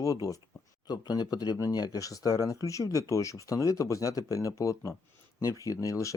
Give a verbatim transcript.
доступу. Тобто не потрібно ніяких шестигранних ключів для того, щоб встановити або зняти пильне полотно. Необхідно лише